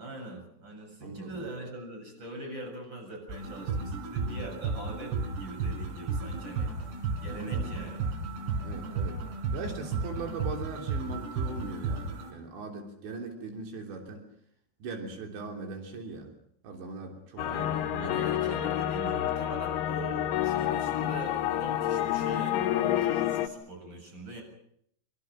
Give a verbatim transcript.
Aynen. Aynen. Sizinkinde de yaşadılar işte. Öyle bir yerde benzetmeye çalıştım. Sizde bir yerde adet gibi dediğin gibi sanki hani gelenek yani. Evet evet. Ya işte sporlarda bazen her şeyin mantığı olmuyor yani. Yani adet, gelenek dediğin şey zaten gelmiş ve devam eden şey ya. Her zaman abi çok önemli. Hani erkekler dediğin gibi muhtemelen o şeyin içinde adam pişmiş şey. Jiu-jitsu sporunun içinde